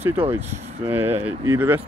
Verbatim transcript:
Sieht euch, äh, il reste